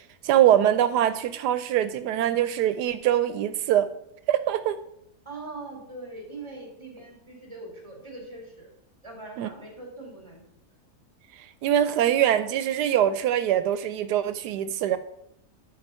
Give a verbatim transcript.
像我们的话，去超市基本上就是一周一次。哦，对，因为那边必须得有车，这个确实，要不然的话没车寸步难行。因为很远，即使是有车，也都是一周去一次。